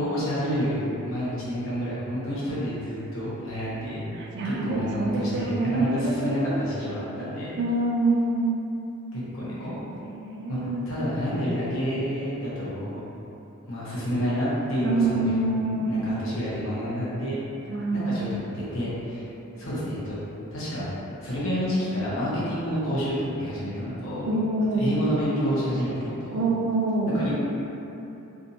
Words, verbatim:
ఒకసారి మంచిインカムぐらい、ほんとにひとりでずっと流行って、結構あの、お客さんになかなか勧めなかった時期もあったんで。うーん。結構ね、こう、ま、ただ悩んでるだけだと、まあ、勧めないなっていうのがその時、なんか半年ぐらいで学んだんで、なんかちょっとで、で、そうですね、えっと、確かそれぐらいの時期からマーケティングの講習とか受け始めたのと、おあとお。英語の勉強をし始めたのおと、なんお。かい